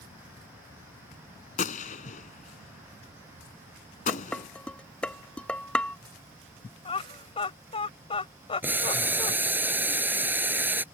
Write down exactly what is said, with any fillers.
(no speech)